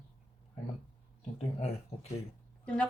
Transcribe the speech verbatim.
ให้มันตึงๆเออโอเคจึงแล้ว